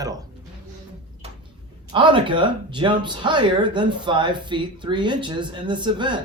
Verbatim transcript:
medal. Annika jumps higher than five feet three inches in this event.